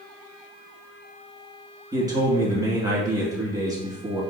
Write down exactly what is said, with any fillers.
He had told me the main idea three days before.